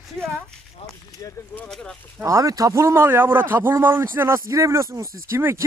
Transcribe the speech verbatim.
Ya. Abi siz yerden buraya kadar haklısınız. Abi tapulu mal ya. Bura tapulu malın içine nasıl girebiliyorsunuz siz? Kimi?